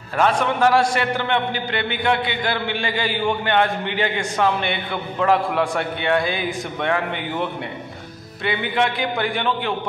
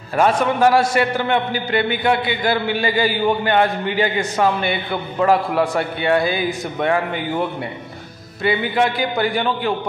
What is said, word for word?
राजसमंद थाना क्षेत्र में अपनी प्रेमिका के घर मिलने गए युवक ने आज मीडिया के सामने एक बड़ा खुलासा किया है। इस बयान में युवक ने प्रेमिका के परिजनों के ऊपर